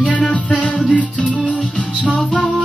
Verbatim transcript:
Rien à faire du tout, je m'envole.